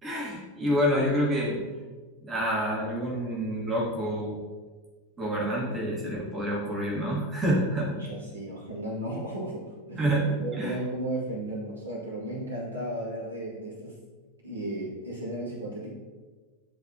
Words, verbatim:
Y bueno, yo creo que a algún loco gobernante se le podría ocurrir, ¿no? Pucha, sí, ojalá no. No sabría cómo defendernos. Oye, pero me encantaba hablar de, de estos eh, escenarios hipotéticos.